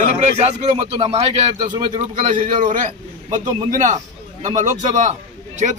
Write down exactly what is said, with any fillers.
ಜನಪ್ರಿಯ ಶಾಸಕರು ಮತ್ತು ನಮ್ಮ ಆಯ್ಕೆ ಸುಮಿತ್ ರೂಪಕಲಾ ಶೆಟ್ಟಿ ಅವರೇ ಮತ್ತು ಮುಂದಿನ ನಮ್ಮ ಲೋಕಸಭಾ ಕ್ಷೇತ್ರ